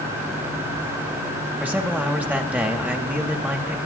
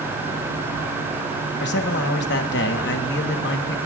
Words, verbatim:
For several hours that day, I wielded my pick